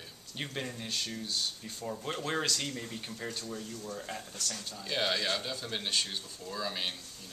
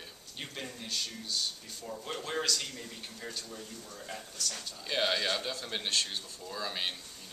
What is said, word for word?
You've been in his shoes before. Where, where is he maybe compared to where you were at, at the same time? Yeah, yeah, I've definitely been in his shoes before. I mean, you know,